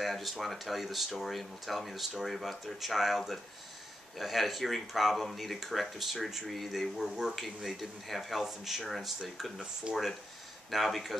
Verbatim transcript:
I just want to tell you the story, and will tell me the story about their child that uh, had a hearing problem, needed corrective surgery. They were working, they didn't have health insurance, they couldn't afford it. Now because